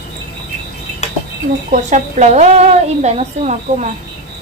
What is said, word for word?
một cột sập lỡ im đấy nó xương mà cô mà